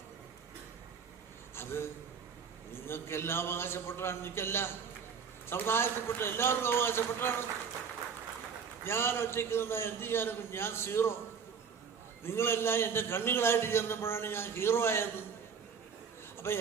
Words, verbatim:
അത് നിങ്ങൾക്കെല്ലാം അവകാശപ്പെട്ടതാണ്, എനിക്കല്ല. സമുദായത്തിൽപ്പെട്ട എല്ലാവർക്കും അവകാശപ്പെട്ടതാണ്. ഞാൻ ഒറ്റയ്ക്ക് നിന്നാൽ എന്ത് ചെയ്യാനൊക്കെ ഞാൻ സീറോ. നിങ്ങളെല്ലാം എൻ്റെ കണ്ണികളായിട്ട് ചേർന്നപ്പോഴാണ് ഞാൻ ഹീറോ ആയത്.